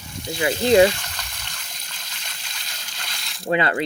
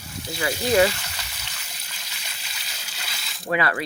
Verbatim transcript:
is right here. We're not reading.